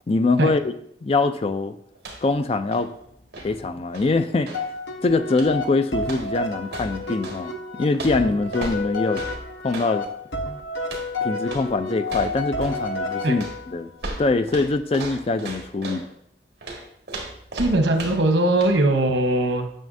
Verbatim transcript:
你们会哎，要求工厂要赔偿吗？因为这个责任归属是比较难判定哦。因为既然你们说你们也有碰到品质控管这一块，但是工厂也不是你哎，们的，对，所以这争议该怎么处理？基本上如果说有